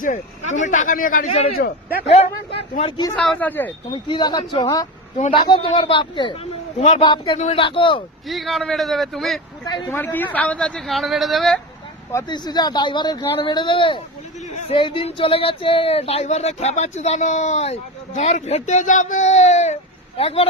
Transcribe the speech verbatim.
তুমি টাকা নিয়ে গাড়ি চলেছো, তোমার কি সাহস আছে? তুমি কি দেখাচ্ছ? হ্যাঁ, তুমি ডাকো তোমার বাপকে, তোমার বাপকে তুমি ডাকো, কি গাঁড় মেরে দেবে তুমি? তোমার কি সাহস আছে গাঁড় মেরে দেবে? অতি সোজা ড্রাইভারের গাঁড় মেরে দেবে। সেই দিন চলে গেছে, ড্রাইভাররা খেপাচ্ছে তা নয়, ঘর ঘেটে যাবে একবার।